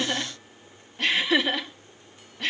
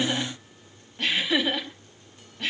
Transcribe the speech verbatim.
(no speech)